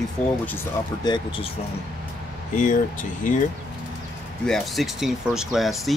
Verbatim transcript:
Four, which is the upper deck, which is from here to here. You have sixteen first class seats.